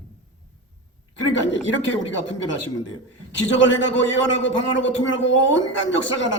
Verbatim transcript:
그러니까 이제 이렇게 우리가 분별하시면 돼요. 기적을 행하고 예언하고 방언하고 통역하고 온갖 역사가 나